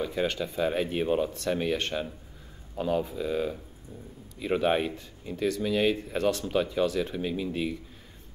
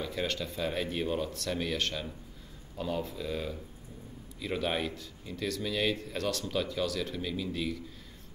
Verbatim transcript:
Kereste fel egy év alatt személyesen a NAV irodáit, intézményeit. Ez azt mutatja azért, hogy még mindig